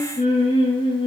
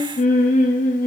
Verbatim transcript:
Mm.